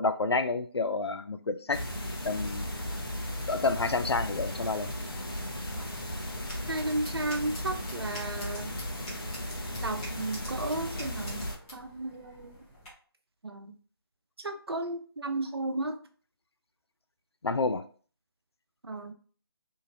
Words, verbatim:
đọc có nhanh không, kiểu uh, một quyển sách tầm có tầm hai trăm trang thì đọc trong bao lâu? hai trăm trang chắc là đọc cỡ cái nào chắc có năm hôm á. Năm hôm à? Ờ.